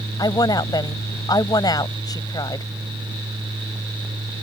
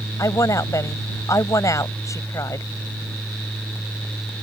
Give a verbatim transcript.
I won out, Benny. I won out, she cried.